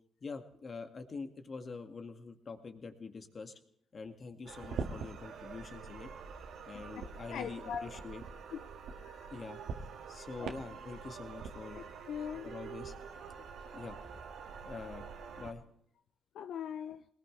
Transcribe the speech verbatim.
Yeah, uh, I think it was a wonderful topic that we discussed, and thank you so much for your contributions in it. And I Yeah, really appreciate. exactly. Yeah. So yeah, thank you so much for Thank for you. always. Yeah. Uh, Bye. Bye bye.